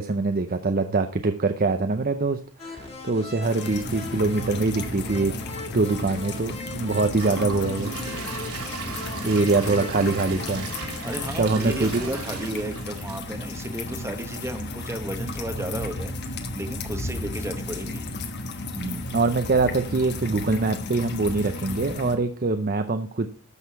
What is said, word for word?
जैसे मैंने देखा था लद्दाख की ट्रिप करके आया था ना मेरा दोस्त, तो उसे हर बीस तीस किलोमीटर में ही दिखती थी एक दो दुकानें, तो बहुत ही ज़्यादा वो है वो एरिया थोड़ा खाली खाली सा। अरे हाँ, तब हमें कोई जगह खाली है एकदम वहाँ पे ना, इसीलिए तो सारी चीज़ें हमको चाहे वजन थोड़ा ज़्यादा हो जाए लेकिन खुद से ही लेके जानी पड़ेगी। और मैं कह रहा था कि एक गूगल मैप पे ही हम वो नहीं रखेंगे और एक मैप हम खुद